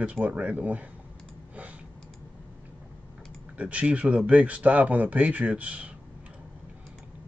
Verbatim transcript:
It's what randomly. The Chiefs with a big stop on the Patriots.